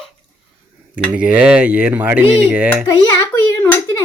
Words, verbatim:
ನಿನಗೆ ಏನು ಮಾಡಿ ನಿನಗೆ ಕೈ ಹಾಕು ಈಗ ನೋಡ್ತೀನಿ